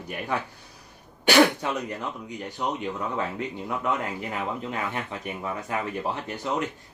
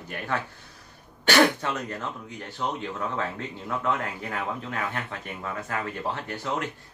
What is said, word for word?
dễ thôi. Sau lưng dãy nốt mình ghi dãy số, dựa vào đó các bạn biết những nốt đó đàn dây nào bấm chỗ nào ha, và chèn vào ra sao. Bây giờ bỏ hết dãy số đi,